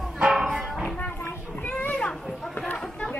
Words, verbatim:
엄마 나 힘들어. 어떡해 어떡해.